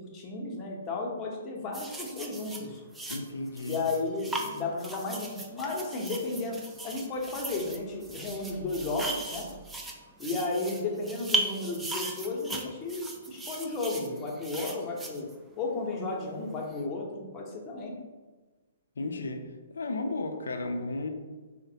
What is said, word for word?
times, né, e tal, e pode ter várias pessoas juntas. E aí dá para jogar mais gente. Mas assim, dependendo, a gente pode fazer isso. A gente reúne dois jogos, né? E aí, dependendo do número de pessoas, a gente escolhe o jogo. Vai pro outro, vai pro... Ou quando enjoar de um, vai pro outro, pode ser também. Entendi. É uma boa, cara. Um